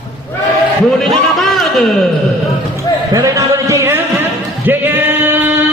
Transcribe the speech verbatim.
Huli na naman. Pero inalo ni J M. J M.